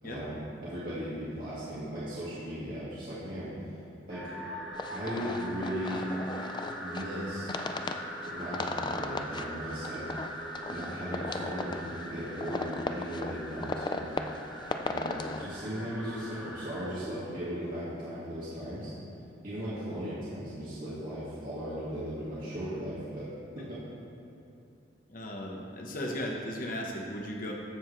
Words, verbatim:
Yeah, everybody blasting like social media, just like man, like I really miss watching my parents and you know having fun and get bored and playing with it all the time. Um, just seeing them was just so, so I would just like be able to go back in time to those times, even like colonial times, and just live life. Although I know they live a much shorter life, but Um, and so I was gonna, I was gonna ask, like, would you go?